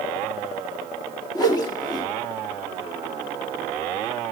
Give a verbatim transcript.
(no speech)